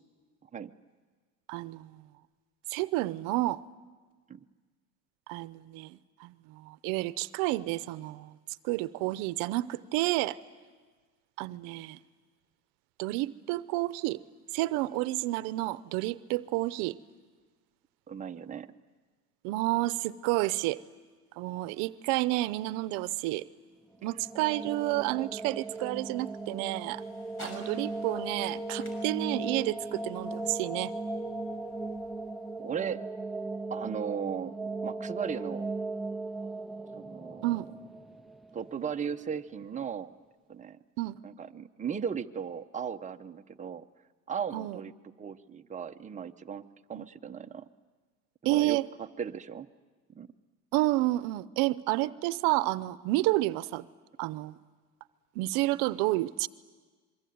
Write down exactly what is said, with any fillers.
はい。あの、セブンの、うん。あのね、あの、いわゆる機械でその作るコーヒーじゃなくて、あのね、ドリップコーヒー、セブンオリジナルのドリップコーヒうまいよね。ー。もうすっごい美味しい。もう一回ね、みんな飲んでほしい。持ち帰るあの機械で作られるじゃなくてね、あのドリップをね、買ってね、家で作って飲んでほしいね。俺、あのーマックスバリューの、その、うん、トップバリュー製品の、えっとね、うん。なんか、緑と青があるんだけど、青のドリップコーヒーが今一番好きかもしれないな。ほら、よく買っえてるでしょ？うん。ー、うんうんうん。え、あれってさ、あの、緑はさ、あの、水色とどういう違い？